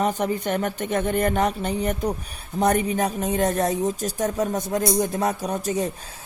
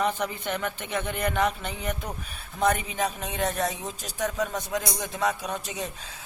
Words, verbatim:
हाँ, सभी सहमत थे कि अगर यह नाक नहीं है तो हमारी भी नाक नहीं रह जाएगी। उच्च स्तर पर मशवरे हुए, दिमाग खरोंचे गए।